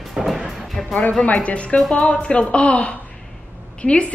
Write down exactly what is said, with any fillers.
I brought over my disco ball. It's gonna, oh, can you see?